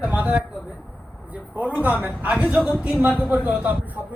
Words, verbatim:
মাথায় রাখতে হবে যে ফজলুল আহমেদ আগে যখন তিন মার্কের পরীক্ষা হতো আপনি